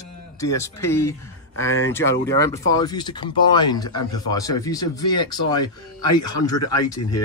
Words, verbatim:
D S P and J L audio amplifier. We've used a combined amplifier, so we've used a V X I eight hundred eight in here.